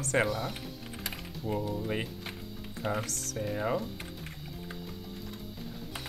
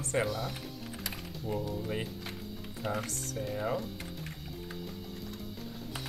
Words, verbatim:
Cancela. Vou ler cancel.